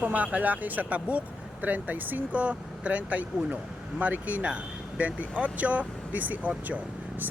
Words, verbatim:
po mga kalaki sa Tabuk, thirty-five, thirty-one, Marikina, twenty-eight, eighteen.